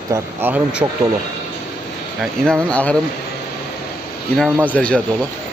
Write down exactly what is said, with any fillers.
Ahırım çok dolu. Yani inanın ahırım inanılmaz derecede dolu.